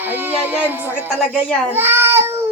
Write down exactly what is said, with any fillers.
Ay, ay, ay. Masakit talaga yan.